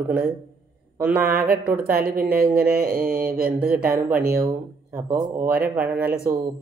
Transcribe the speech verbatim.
ഒന്നാകെ ഇട്ട് കൊടുത്താൽ പിന്നെ ഇങ്ങനെ വെന്ത് കിട്ടാനും പണിയാവും. അപ്പോൾ ഓരോ പഴം നല്ല സൂപ്പ്